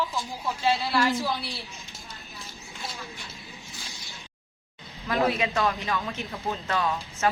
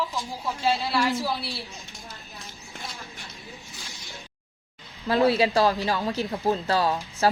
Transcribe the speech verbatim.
ขอบคุณขอบใจหลายๆช่วงนี้มาลุยกันต่อพี่น้องมากินข้าวปุ้นต่อ